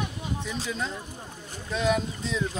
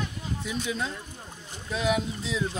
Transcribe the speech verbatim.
Tintina, kaya ang deal ba?